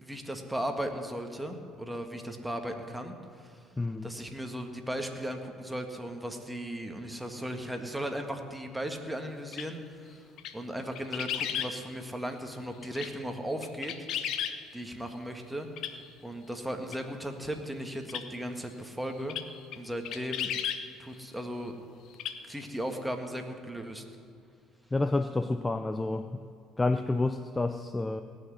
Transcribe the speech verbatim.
wie ich das bearbeiten sollte oder wie ich das bearbeiten kann. Hm. Dass ich mir so die Beispiele angucken sollte und was die, und ich soll ich halt, ich soll halt einfach die Beispiele analysieren und einfach generell gucken, was von mir verlangt ist und ob die Rechnung auch aufgeht, die ich machen möchte. Und das war halt ein sehr guter Tipp, den ich jetzt auch die ganze Zeit befolge. Und seitdem tut's, also kriege ich die Aufgaben sehr gut gelöst. Ja, das hört sich doch super an. Also gar nicht gewusst, dass äh